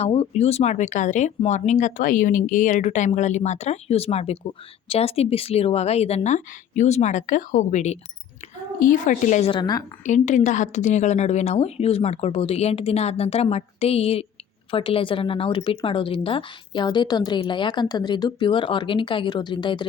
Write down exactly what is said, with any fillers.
ನಾವು ಯೂಸ್ ಮಾಡಬೇಕಾದ್ರೆ ಮಾರ್ನಿಂಗ್ ಅಥವಾ ಈವ್ನಿಂಗ್ ಈ ಎರಡು ಟೈಮ್ಗಳಲ್ಲಿ ಮಾತ್ರ ಯೂಸ್ ಮಾಡಬೇಕು. ಜಾಸ್ತಿ ಬಿಸಿಲಿರುವಾಗ ಇದನ್ನು ಯೂಸ್ ಮಾಡೋಕ್ಕೆ ಹೋಗಬೇಡಿ. ಈ ಫರ್ಟಿಲೈಸರನ್ನು ಎಂಟರಿಂದ ಹತ್ತು ದಿನಗಳ ನಡುವೆ ನಾವು ಯೂಸ್ ಮಾಡ್ಕೊಳ್ಬೋದು. ಎಂಟು ದಿನ ಆದ ನಂತರ ಮತ್ತೆ ಈ ಫರ್ಟಿಲೈಸರನ್ನು ನಾವು ರಿಪೀಟ್ ಮಾಡೋದ್ರಿಂದ ಯಾವುದೇ ತೊಂದರೆ ಇಲ್ಲ. ಯಾಕಂತಂದರೆ ಇದು ಪ್ಯೂರ್ ಆರ್ಗ್ಯಾನಿಕ್ ಆಗಿರೋದ್ರಿಂದ ಇದರ